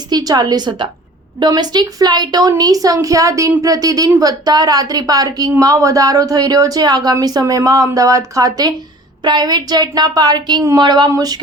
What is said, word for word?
થી ચાલીસ હતા। ડોમેસ્ટિક ફ્લાઇટોની સંખ્યા દિન પ્રતિદિન વધતા રાત્રિ પાર્કિંગમાં વધારો થઈ રહ્યો છે। આગામી સમયમાં અમદાવાદ ખાતે પ્રાઇવેટ જેટના પાર્કિંગ મળવા મુશ્કેલ